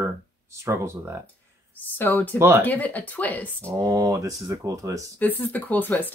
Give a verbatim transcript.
struggles with that. So to but, give it a twist. Oh, this is the cool twist. This is the cool twist.